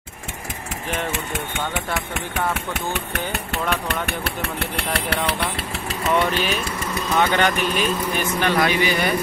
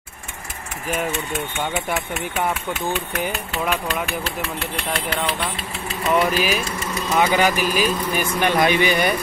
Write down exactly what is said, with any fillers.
जय गुरुदेव। स्वागत है आप सभी का। आपको दूर से थोड़ा थोड़ा जय गुरुदेव मंदिर दिखाई दे रहा होगा और ये आगरा दिल्ली नेशनल हाईवे है।